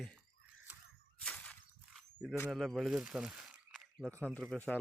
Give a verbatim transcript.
ಇದನ್ನೆಲ್ಲ ಬೆಳೆದಿರ್ತಾನೆ ಲಕ್ಷಾಂತರ ರೂಪಾಯಿ ಸಾಲ